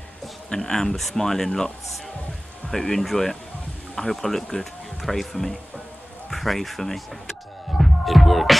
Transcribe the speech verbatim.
and Amber smiling lots. Hope you enjoy it. I hope I look good. Pray for me. Pray for me. It works.